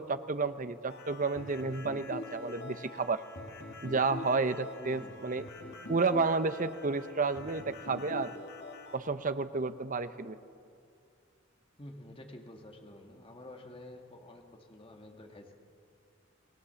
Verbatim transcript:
চট্টগ্রাম থেকে, চট্টগ্রামের যে মেজবানিটা আছে আমাদের দেশি খাবার যা হয়, এটা মানে পুরা বাংলাদেশের টুরিস্টরা আসবে, এটা খাবে আর প্রশংসা করতে করতে বাড়ি ফিরবে। হুম হুম, এটা ঠিক বলছো আসলে বন্ধু, আমারও আসলে অনেক পছন্দ, আমি একবার খাইছি।